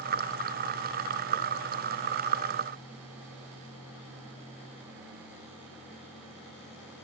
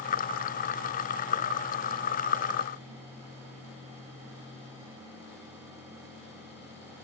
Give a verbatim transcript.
(no speech)